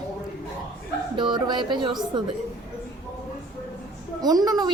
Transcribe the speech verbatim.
Door వైపే చూస్తుంది. ఉండు నువ్వు